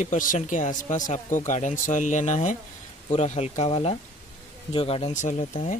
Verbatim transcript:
Percent के आसपास आपको गार्डन सॉइल लेना है, पूरा हल्का वाला जो गार्डन सॉइल होता है।